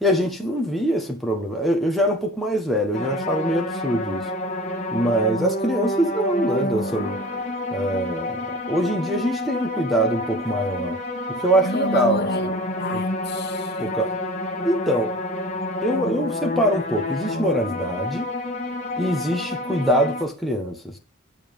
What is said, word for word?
E a gente não via esse problema. Eu, eu já era um pouco mais velho, eu já achava meio absurdo isso. Mas as crianças não, né, dançando. É, hoje em dia a gente tem um cuidado um pouco maior, o que eu acho E uma legal, assim. moralidade. O ca- Então, eu, eu separo um pouco. Existe moralidade e existe cuidado com as crianças.